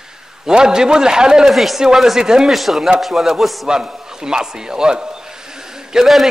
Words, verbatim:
وتجيبوا الحلال في كسي وهذا سيتهمش تغناقش وهذا بو الصبر في المعصيه والو كذلك